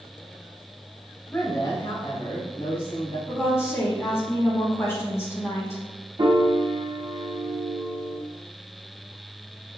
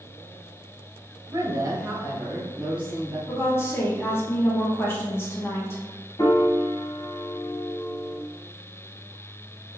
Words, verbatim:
Brenda, however, noticing the... For God's sake, ask me no more questions tonight.